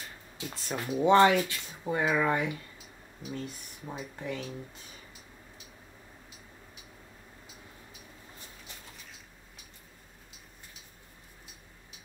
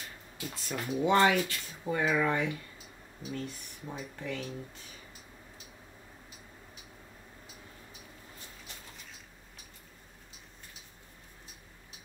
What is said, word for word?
It's some white where I miss my paint.